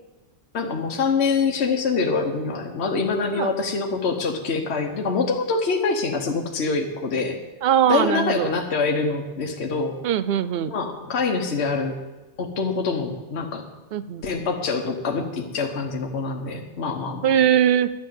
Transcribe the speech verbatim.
なんかもうさんねん一緒に住んでる割には、まだ未だにうん。私のことをちょっと警戒、なんかもともと警戒心がすごく強い子で、だああ、いぶ仲良くなるほど。なってはいるんですけど、うん、うん、うん。まあ、飼い主である夫のこともなんか、うん、テンパっちゃうとかぶっていっちゃう感じの子なんで、まあまあうん。まあ。へえ。